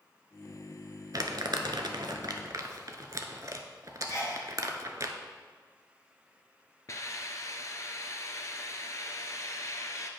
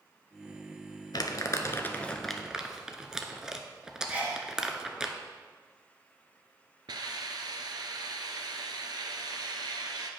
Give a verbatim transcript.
(no speech)